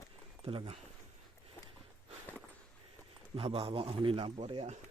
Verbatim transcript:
Talaga mahaba-habang ahon nila po rin.